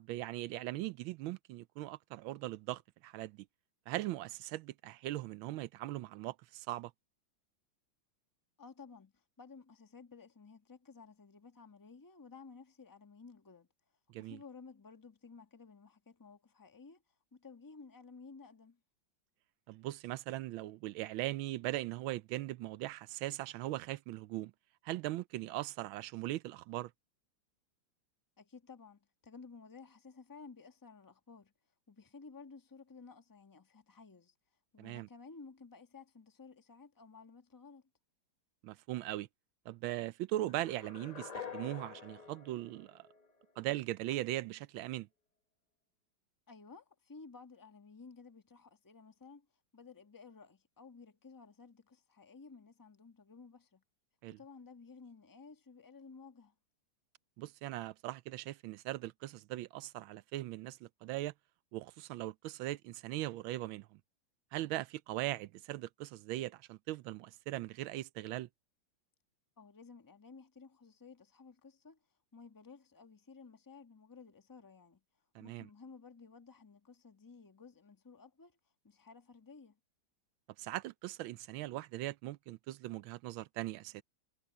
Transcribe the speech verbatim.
يعني الإعلاميين الجديد ممكن يكونوا أكتر عُرضة للضغط في الحالات دي، فهل المؤسسات بتأهّلهم إن هم يتعاملوا مع المواقف الصعبة؟ آه طبعًا، بعض المؤسسات بدأت إن هي تركّز على تدريبات عملية ودعم نفسي للإعلاميين الجدد، وفي جميل. برامج برضه بتجمع كده بين محاكاة مواقف حقيقية وتوجيه من إعلاميين أقدم. طب بُصّي مثلًا لو الإعلامي بدأ إن هو يتجنب مواضيع حساسة عشان هو خايف من الهجوم، هل ده ممكن يأثّر على شمولية الأخبار؟ أكيد طبعًا، تجنب المواضيع الحساسة فعلًا بيأثر على الأخبار، وبيخلي برضه الصورة كده ناقصة يعني أو فيها تحيُّز، وده تمام. كمان ممكن بقى يساعد في انتشار الإشاعات أو معلومات الغلط. مفهوم أوي. طب آه، في طُرق بقى الإعلاميين بيستخدموها عشان يخاضوا ال القضايا الجدلية ديّة بشكل آمن؟ أيوه، في بعض الإعلاميين كده بيطرحوا أسئلة مثلًا بدل إبداء الرأي، أو بيركزوا على سرد قصص حقيقية من ناس عندهم تجربة مباشرة، حلو. وطبعًا ده بيغني النقاش وبيقلل المواجهة. بُصّي، أنا بصراحة كده شايف إن سرد القصص ده بيأثّر على فهم الناس للقضايا، وخصوصًا لو القصة ديّة إنسانية وقريّبة منهم. هل بقى في قواعد لسرد القصص ديّة عشان تفضل مؤثّرة من غير أي استغلال؟ آه، لازم الإعلام يحترم خصوصية أصحاب القصة وما يبالغش أو يثير المشاعر لمجرد الإثارة يعني، ممكن تمام. مهم برضه يوضح إن القصة دي جزء من صورة أكبر مش حالة فردية. طب ساعات القصة الإنسانية الواحدة ديّة ممكن تظلم وجهات نظر تانية أساسًا،